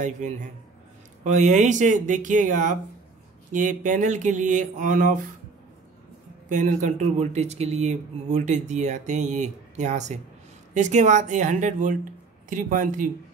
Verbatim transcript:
Pen है। और यहीं से देखिएगा आप, ये पैनल के लिए on off panel control voltage के लिए वोल्टेज दिए जाते हैं, ये यहाँ से। इसके बाद ये hundred volt three point three